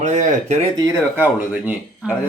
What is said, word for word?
നമ്മള് ചെറിയ തീരെ വെക്കാവുള്ളൂ തെഞ്ഞി.